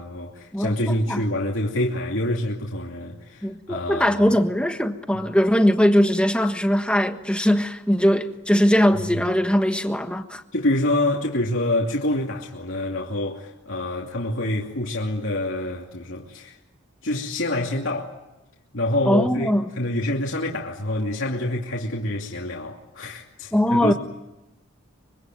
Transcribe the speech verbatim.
然后像最近去玩了这个飞盘，又认识了不同人，嗯，那打球怎么认识朋友的？比如说你会就直接上去说嗨，就是你就就是介绍自己，然后就跟他们一起玩吗？就比如说，就比如说去公园打球呢，然后呃，他们会互相的怎么说，就是先来先到，然后所以哦可能有些人在上面打的时候，你下面就会开始跟别人闲聊，很多哦，